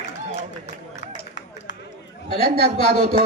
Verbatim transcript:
फलंदाज बाद होतो